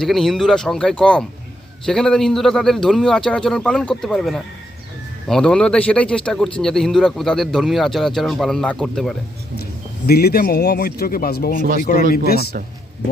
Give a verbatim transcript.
যেখানে হিন্দুরা সংখ্যায় কম, সেখানে তাদের হিন্দুরা তাদের ধর্মীয় আচার আচরণ পালন করতে পারবে না। মমতা বন্দ্যোপাধ্যায় সেটাই চেষ্টা করছেন যাতে হিন্দুরা তাদের ধর্মীয় আচার আচরণ পালন না করতে পারে। দিল্লিতে মহুয়া মৈত্রকে বাসভবন খালি করার নির্দেশ।